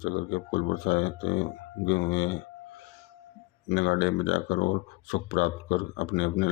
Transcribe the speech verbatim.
करके फूल बरसाए थे हुए नगाड़े बजाकर और सुख प्राप्त कर अपने अपने